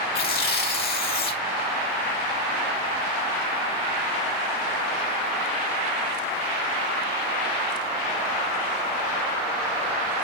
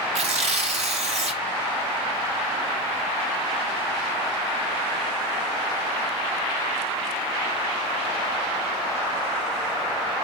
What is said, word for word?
(no speech)